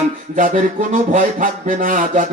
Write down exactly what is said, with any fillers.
যাদের কোনো ভয় থাকবে না, যাদের